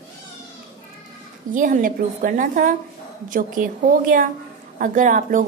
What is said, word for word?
ये हमने प्रूफ करना था, जो कि हो गया। अगर आप लोग